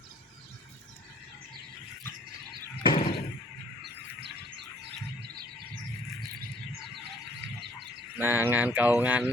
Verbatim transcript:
นางานเก่างาน